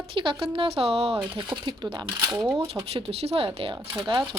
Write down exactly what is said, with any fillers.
파티가 끝나서 데코픽도 남고 접시도 씻어야 돼요. 제가